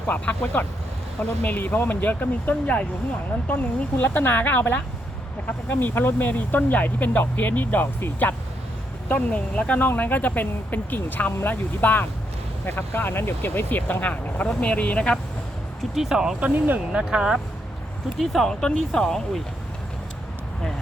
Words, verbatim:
กว่าพักไว้ก่อนเพราะรถเมรีเพราะว่ามันเยอะก็มีต้นใหญ่อยู่ข้างหลังนั้นต้นหนึ่งนี่คุณรัตนาก็เอาไปแล้วนะครับแล้วก็มีพระรถเมรีต้นใหญ่ที่เป็นดอกเพี้ยนนี่ดอกสีจัดต้นหนึ่งแล้วก็นอกนั้นก็จะเป็นเป็นกิ่งชำแล้วอยู่ที่บ้านนะครับก็อันนั้นเดี๋ยวเก็บไว้เสียบต่างหากนะพระรถเมรีนะครับชุดที่สองต้นที่หนึ่งนะครับชุดที่สองต้นที่สองอุ้ย